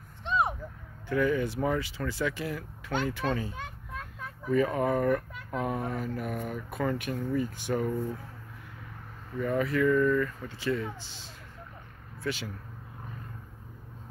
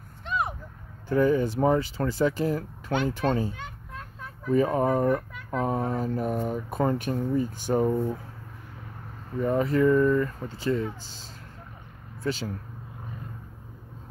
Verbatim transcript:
Today is March twenty-second, twenty twenty. We are on uh, quarantine week, so we're out here with the kids fishing.